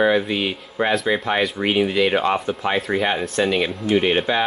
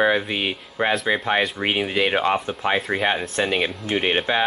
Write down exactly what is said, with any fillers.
where the Raspberry Pi is reading the data off the Pi three hat and sending it new data back.